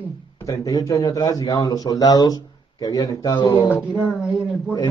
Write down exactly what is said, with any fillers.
treinta y ocho años atrás llegaban los soldados que habían estado... Sí, los tiraron ahí en el puerto.